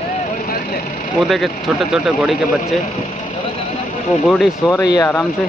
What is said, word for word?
वो देखे छोटे छोटे घोड़ी के बच्चे। वो घोड़ी सो रही है आराम से।